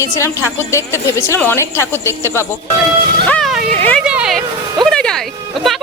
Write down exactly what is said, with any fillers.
গিয়েছিলাম ঠাকুর দেখতে, ভেবেছিলাম অনেক ঠাকুর দেখতে পাবো।